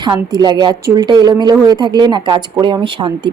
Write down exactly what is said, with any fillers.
শান্তি লাগে। আর চুলটা এলোমেলো হয়ে থাকলে না কাজ করে আমি শান্তি